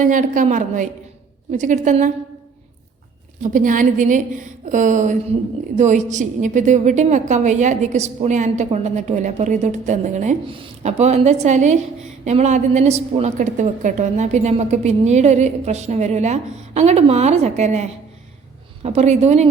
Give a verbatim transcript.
ഞാൻ എടുക്കാൻ മറന്നുപോയി. ഉമ്മച്ചിക്ക് എടുത്തെന്നാ. അപ്പോൾ ഞാനിതിന് ഇത് ഒഴിച്ച് ഇനിയിപ്പോൾ ഇത് എവിടെയും വെക്കാൻ വയ്യ. ഇതിക്ക് സ്പൂൺ ഞാനിട്ട് കൊണ്ടുവന്നിട്ടുമില്ല. അപ്പോൾ ഇത് എടുത്ത് തന്നിക്കണേ. അപ്പോൾ എന്താ വെച്ചാൽ നമ്മൾ ആദ്യം തന്നെ സ്പൂണൊക്കെ എടുത്ത് വെക്കുക കേട്ടോ. എന്നാൽ പിന്നെ നമുക്ക് പിന്നീടൊരു പ്രശ്നം വരില്ല. അങ്ങോട്ട് മാറി ചക്കരേ. അപ്പോൾ ഋതുവിന്